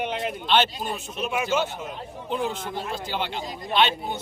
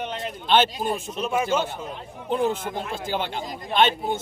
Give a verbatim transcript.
আয় পনেরোশো পনেরোশো পঞ্চাশ টাকা ভাগা আয়